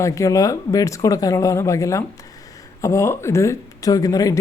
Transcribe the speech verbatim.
ബാക്കിയുള്ള ബേഡ്സ് കൊടുക്കാനുള്ളതാണ് ബാക്കിയെല്ലാം. അപ്പോൾ ഇത് ചോദിക്കുന്ന റേറ്റ്